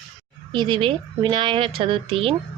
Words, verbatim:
இதுவே விநாயகர் சதுர்த்தியின்